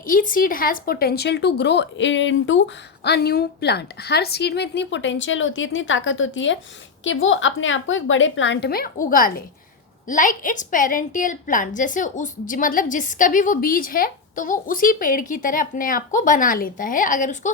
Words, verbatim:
Each seed has potential to grow into a new plant. Her seed में इतनी potential होती है, इतनी ताकत होती है कि वो अपने आप को एक बड़े प्लांट में उगा ले। लाइक इट्स पेरेंटियल प्लांट, जैसे उस मतलब जिसका भी वो बीज है तो वो उसी पेड़ की तरह अपने आप को बना लेता है अगर उसको